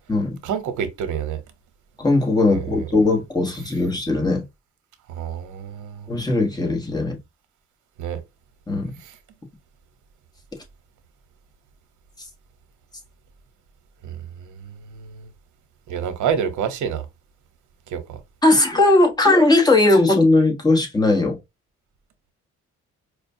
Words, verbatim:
うん。韓国行っとるんよね。韓国の高等学校を卒業してるね。ああ。面白い経歴だね。ね。うん。うん。いや、なんかアイドル詳しいな。清香。タスク管理ということ。そんなに詳しくないよ。